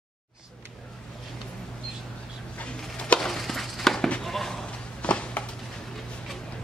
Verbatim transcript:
(no speech)